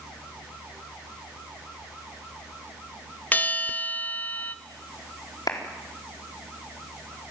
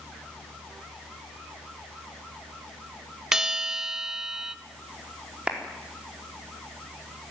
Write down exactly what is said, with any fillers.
(no speech)